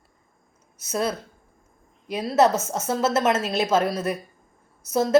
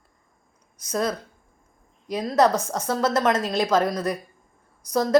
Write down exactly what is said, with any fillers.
Sir, എന്ത് അബസ് അസംബന്ധമാണ് നിങ്ങളീ പറയുന്നത്? സ്വന്തം